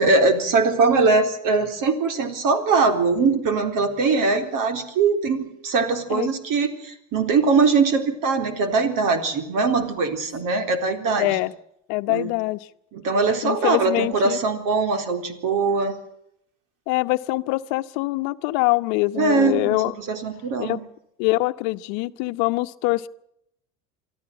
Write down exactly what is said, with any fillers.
é, de certa forma, ela é, é cem por cento saudável. O único problema que ela tem é a idade, que tem certas coisas que não tem como a gente evitar, né? Que é da idade, não é uma doença, né? É da idade. É, é da né? idade. Então ela é saudável, ela tem um coração bom, a saúde boa. É, vai ser um processo natural mesmo. É, né? eu, é um processo natural. Eu, eu acredito e vamos torcer